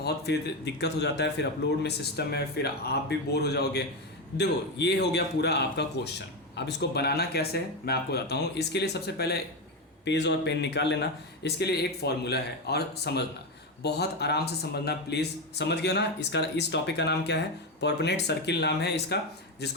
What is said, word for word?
बहुत फिर दिक्कत हो जाता है, फिर अपलोड में सिस्टम है, फिर आप भी बोर हो जाओगे। देखो ये हो गया पूरा आपका क्वेश्चन। अब इसको बनाना कैसे है मैं आपको बताता हूँ। इसके लिए सबसे पहले पेज और पेन निकाल लेना। इसके लिए एक फॉर्मूला है और समझना, बहुत आराम से समझना प्लीज़। समझ गए ना? इसका इस टॉपिक का नाम क्या है? परपेनेट सर्किल नाम है इसका, जिसको